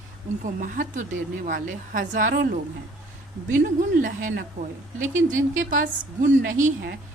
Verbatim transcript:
उनको महत्व देने वाले हजारों लोग हैं। बिन गुण लहे न कोय, लेकिन जिनके पास गुण नहीं है